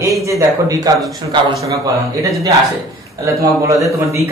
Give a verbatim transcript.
এই যে দেখো ডি কার্বন কার্বন সংখ্যা পরমাণু, এটা যদি আসে তাহলে তোমাকে বলা যায় তোমার ডি